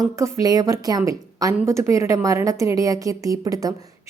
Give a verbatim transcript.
അങ്കഫ് labour ക്യാമ്പിൽ അൻപത് പേരുടെ മരണത്തിനിടയാക്കിയ തീപിടുത്തം